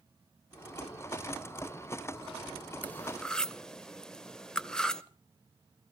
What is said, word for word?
(no speech)